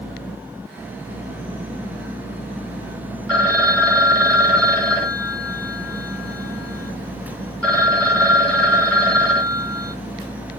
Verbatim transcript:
(no speech)